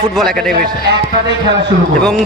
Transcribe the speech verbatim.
football একাডেমির এবং